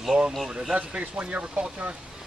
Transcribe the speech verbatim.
Lower them over there. That's the biggest one you ever caught, John?